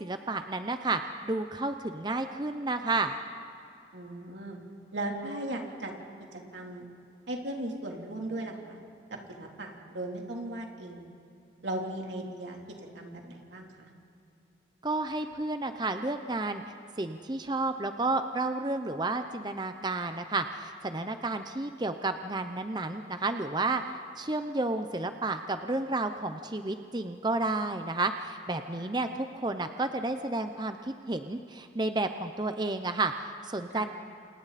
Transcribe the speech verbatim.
ศิลปะนั้นนะคะดูเข้าถึงง่ายขึ้นนะคะอ๋อแล้วถ้าอยากจัดกิจกรรมให้เพื่อนมีส่วนร่วมด้วยล่ะคะกับศิลปะโดยไม่ต้องวาดเองเรามีไอเดียกิจกรรมแบบไหนบ้างคะก็ให้เพื่อนนะคะเลือกงานศิลป์ที่ชอบแล้วก็เล่าเรื่องหรือว่าจินตนาการนะคะสถานการณ์ที่เกี่ยวกับงานนั้นๆนะคะหรือว่าเชื่อมโยงศิลปะกับเรื่องราวของชีวิตจริงก็ได้นะคะแบบนี้เนี่ยทุกคนน่ะก็จะได้แสดงความคิดเห็นในแบบของตัวเองอะค่ะสนใจค่ะ